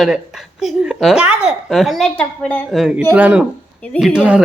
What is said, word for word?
ఇట్లాను ఇట్లా